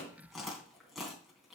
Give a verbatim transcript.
(no speech)